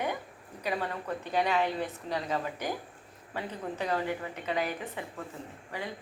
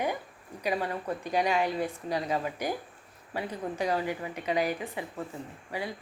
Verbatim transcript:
ఇక్కడ మనం కొద్దిగానే ఆయిల్ వేసుకున్నాను కాబట్టి మనకి గుంతగా ఉండేటువంటి కడాయి అయితే సరిపోతుంది. వెడల్పు